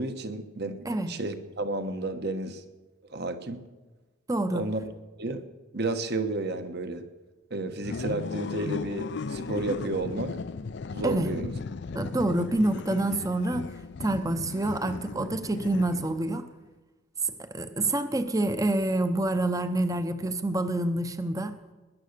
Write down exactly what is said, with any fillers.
için de Evet, şehrin tamamında deniz hakim. doğru. Ondan dolayı biraz şey oluyor yani böyle e, fiziksel aktiviteyle bir spor yapıyor olmak zor Evet, oluyor insan. doğru. Bir noktadan sonra ter basıyor. Artık o da çekilmez oluyor. S- Sen peki e, bu aralar neler yapıyorsun balığın dışında?